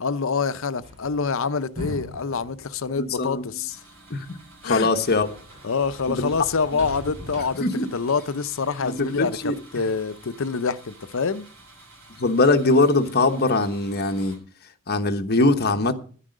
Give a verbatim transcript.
قال له اه يا خلف. قال له هي عملت ايه؟ قال له عملت لك صينيه اتصل. بطاطس. خلاص يابا. اه خلاص خلاص يا بابا، اقعد انت اقعد انت. كانت اللقطه دي الصراحه يا ما زميلي يعني تفرقش. كانت بتقتلني ضحك، انت فاهم. خد بالك دي برضه بتعبر عن يعني عن البيوت عامة.